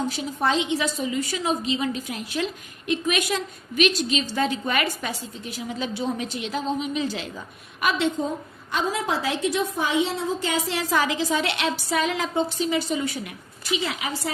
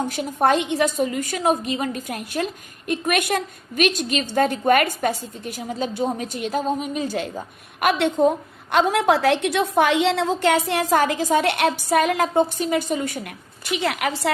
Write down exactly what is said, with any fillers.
function phi is a solution of given differential equation which gives the required specification, मतलब जो हमें चाहिए था वो हमें मिल जाएगा। अब देखो, अब हमें पता है कि जो phi है ना वो कैसे हैं, सारे के सारे एप्सिलॉन अप्रोक्सीमेट सॉल्यूशन है, ठीक है। एप्सिलॉन